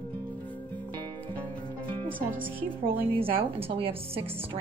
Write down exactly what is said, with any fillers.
So we'll just keep rolling these out until we have six strands.